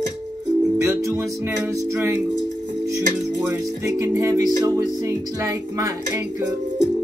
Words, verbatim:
Built to ensnare and strangle. Choose words thick and heavy so it sinks like my anchor.